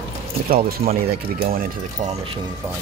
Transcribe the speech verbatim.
Look at all this money that could be going into the claw machine fund.